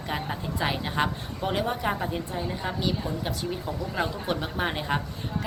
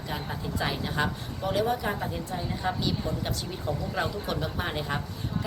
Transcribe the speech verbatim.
การตัดสินใจนะครับบอกเลยว่าการตัดสินใจนะครับมีผลกับชีวิตของพวกเราทุกคนมากๆเลยครับ